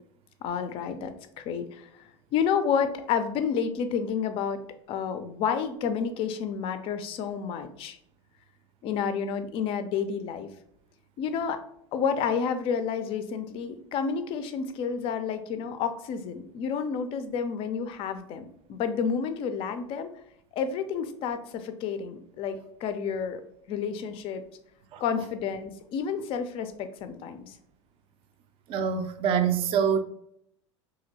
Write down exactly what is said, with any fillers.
All right, that's great. You know what? I've been lately thinking about uh, why communication matters so much in our, you know, in our daily life. You know, what I have realized recently, communication skills are like, you know, oxygen. You don't notice them when you have them, but the moment you lack them, everything starts suffocating, like career, relationships, confidence, even self respect sometimes. Oh, that is so